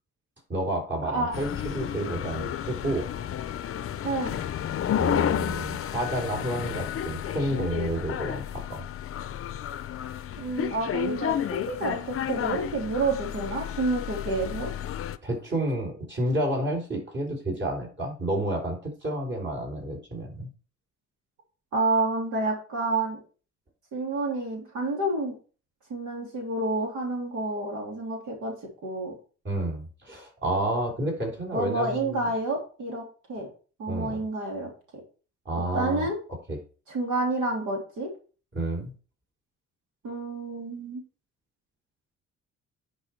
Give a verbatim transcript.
너가 아까 말한 아. 팔십일 세보다는 크고 어. 바다가 호랑이 같은 큰 동물들도 아까 그렇게 물어도 되나? 스무고개에서? 대충 짐작은 할 수 있게 해도 되지 않을까? 너무 약간 특정하게만 안 알려주면. 아 근데 약간 질문이 단정 짓는 식으로 하는 거라고 생각해가지고 음. 아 근데 괜찮아. 왜냐면 뭐뭐인가요? 이렇게 뭐뭐인가요? 이렇게 일단은 아 오케이. 중간이란 거지. 음. 음